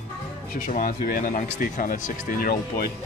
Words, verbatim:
Just reminds me of being an angsty kind of sixteen year old boy.